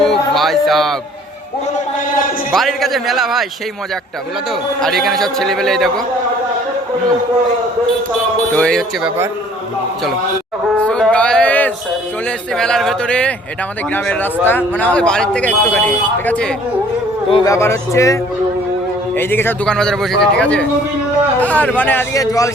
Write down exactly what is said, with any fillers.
ও ভাই সাহেব, বাড়ির কাছে মেলা ভাই, সেই মজা একটা, বুঝলো তো। আর এখানে সব ছেলেবেলে দেখো, হুম তো এই হচ্ছে ব্যাপার। চলো গাইস, চলে এসছি মেলার ভেতরে। এটা আমাদের গ্রামের রাস্তা, মানে আমাদের বাড়ির থেকে একটুখানি, ঠিক আছে। তো ব্যাপার হচ্ছে এইদিকে সব দোকান বাজার বসেছে, ঠিক আছে। আর মানে আজকে জল